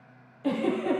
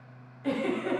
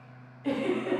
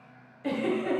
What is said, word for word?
(no speech)